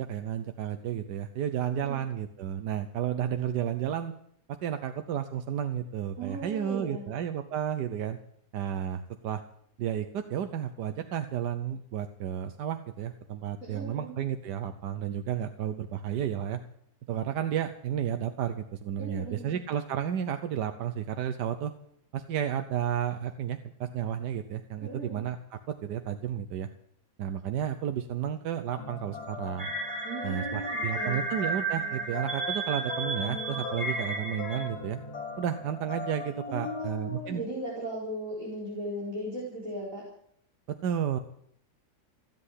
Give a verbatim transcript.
Kayak ngajak aja gitu ya, "Ayo jalan-jalan," gitu. Nah, kalau udah denger jalan-jalan, pasti anak aku tuh langsung seneng gitu, kayak, "Ayo," Oh, gitu, iya. "Ayo papa," gitu kan. Nah, setelah dia ikut, ya udah aku ajaklah jalan buat ke sawah gitu ya, ke tempat Mhm yang memang mhm. kering gitu ya, lapang dan juga nggak terlalu berbahaya ya, ya. Itu karena kan dia ini ya, datar gitu sebenarnya. Mhm Biasanya sih mhm. kalau sekarang ini aku di lapang sih, karena di sawah tuh masih kayak ada ininya, bekas nyawahnya gitu ya, yang itu di Mhm. mana takut gitu ya, tajam gitu ya. Nah, makanya aku lebih seneng ke lapang kalau sekarang. Nah, Mmm, setelah di lapang itu, ya udah gitu ya, anak aku tuh kalau ada temennya, terus apalagi kayak ada mainan gitu ya, udah nantang aja gitu, Kak. Nah, Oh, mungkin jadi nggak terlalu ini juga dengan gadget gitu ya, Kak? betul.